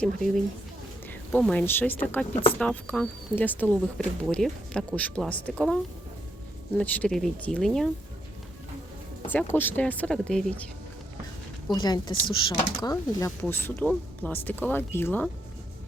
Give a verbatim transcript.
гривень. Поменше ось така підставка для столових приборів, також пластикова, на чотири відділення. Ця коштує сорок дев'ять. Погляньте, сушарка для посуду, пластикова, біла,